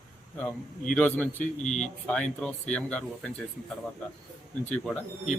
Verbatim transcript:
ఈ రోజు నుంచి ఈ సాయంత్రం సీఎం గారు ఓపెన్ చేసిన తర్వాత నుంచి కూడా ఈ